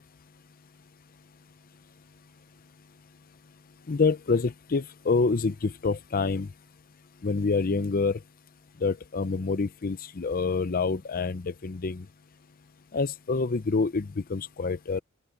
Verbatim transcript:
That perspective uh, is a gift of time. When we are younger, that uh, memory feels uh, loud and deafening. As uh, we grow, it becomes quieter.